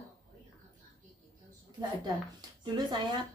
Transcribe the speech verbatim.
nggak ada. Dulu saya